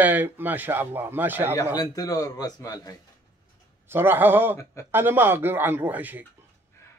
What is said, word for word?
ما شاء الله ما شاء الله. اعلنت له الرسمه الحين صراحه هو انا ما اقدر عن روحي شيء.